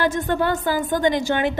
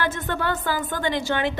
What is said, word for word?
રાજ્યસભા સાંસદ અને જાણીતા